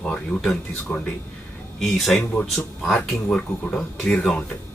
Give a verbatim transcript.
Are U turn తీసుకోండి. ఈ sign boards parking వరకు కూడా క్లియర్గా ఉంటాయి.